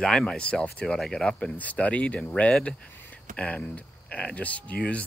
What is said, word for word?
design myself to it. I got up and studied and read and uh, just used